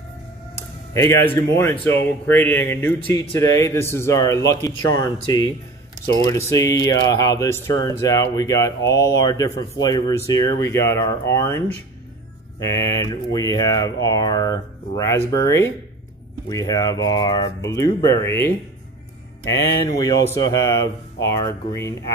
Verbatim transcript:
Hey guys, good morning. So we're creating a new tee today. This is our Lucky Charm tee. So we're going to see uh, how this turns out. We got all our different flavors here. We got our orange, and we have our raspberry, we have our blueberry, and we also have our green apple.